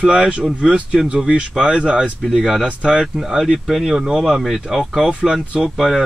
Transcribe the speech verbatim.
Fleisch und Würstchen sowie Speiseeis billiger. Das teilten Aldi, Penny und Norma mit. Auch Kaufland zog bei der